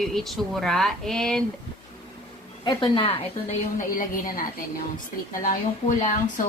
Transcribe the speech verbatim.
yung itsura. And eto na, eto na yung nailagay na natin. Yung straight na lang yung kulang. So,